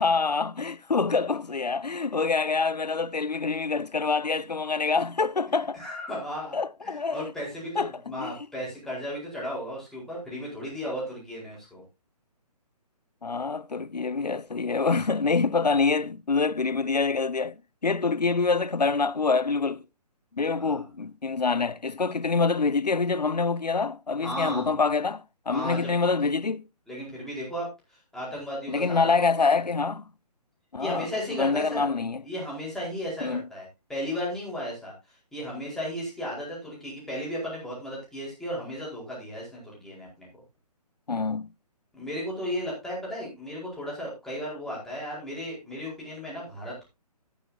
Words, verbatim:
हाँ वो कसम से यार, वो क्या गया, मैंने तो तेल भी खरी भी खर्च करवा दिया इसको मंगाने का। हाँ। और पैसे भी तो, मा- पैसे कर्जा भी तो चढ़ा होगा उसके ऊपर, फ्री में थोड़ी दिया होगा तुर्की ने उसको। हाँ तुर्की भी ऐसा ही है वो। नहीं पता नहीं है तुझे फ्री में दिया या कैसे दिया। ये तुर्की भी वैसे खतरनाक वो है बिल्कुल, हाँ बेवकूफ इंसान है। इसको कितनी मदद भेजी थी अभी जब हमने वो किया था, अभी इसके यहाँ भूकंप हाँ आ गया था, हमने हाँ कितनी जब, मदद भेजी थी। लेकिन फिर भी देखो आप, आतंकवादियों का लेकिन साथ नालायक दिया। ऐसा है कि हाँ, ये हमेशा हाँ ऐसे ही करता सुधरने है का सर। नाम नहीं है। ये हमेशा ही ऐसा हम्म। करता है, पहली बार नहीं हुआ ऐसा। ये हमेशा ही इसकी आदत है तुर्की की, पहले भी अपन ने बहुत मदद की है इसकी, और हमेशा धोखा दिया है इसने, तुर्की ने अपने को। हम्म। मेरे को तो ये लगता है, पता है मेरे को थोड़ा सा कई बार वो आता है यार, मेरे मेरे ओपिनियन में ना, भारत